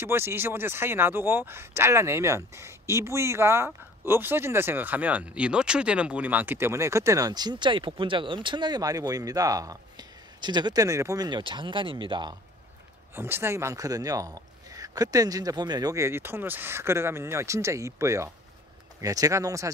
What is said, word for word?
십오에서 이십오 센티미터 사이 놔두고 잘라내면 이 부위가 없어진다 생각하면 이 노출되는 부분이 많기 때문에 그때는 진짜 이 복분자가 엄청나게 많이 보입니다. 진짜 그때는 이렇게 보면요, 장관입니다. 엄청나게 많거든요. 그때는 진짜 보면 여기에 이 통로를 싹 걸어가면요, 진짜 이뻐요. 예, 제가 농사